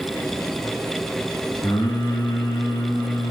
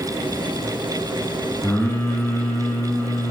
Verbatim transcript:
(no speech)